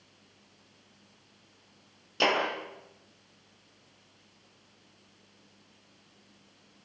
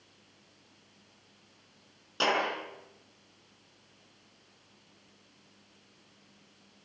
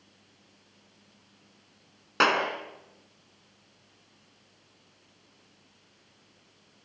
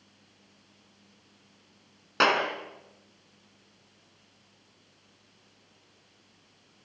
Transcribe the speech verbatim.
(no speech)